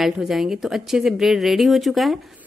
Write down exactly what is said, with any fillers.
Melt हो जाएंगे। तो अच्छे से ब्रेड रेडी हो चुका है।